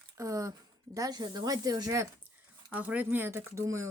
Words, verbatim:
Е, далі, давайте вже алгоритм, я так думаю,